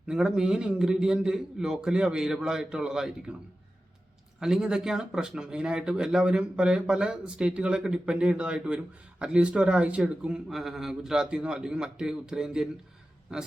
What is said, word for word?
നിങ്ങളുടെ main ingredient locally available ആയിട്ടുള്ളതായിരിക്കണം. അല്ലെങ്കിൽ ഇതൊക്കെയാണ് പ്രശ്നം. മെയിനായിട്ട് എല്ലാവരും പല പല സ്റ്റേറ്റുകളൊക്കെ ഡിപ്പെൻഡ് ചെയ്യേണ്ടതായിട്ട് വരും. അറ്റ്ലീസ്റ്റ് ഒരാഴ്ച എടുക്കും ഗുജറാത്തിൽ നിന്നോ അല്ലെങ്കിൽ മറ്റ് ഉത്തരേന്ത്യൻ